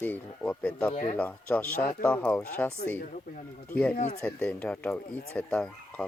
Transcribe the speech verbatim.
tiền và bể tập đi là cho sát to hậu sát xì thì ít sẽ tiền ra đầu ít sẽ ta khó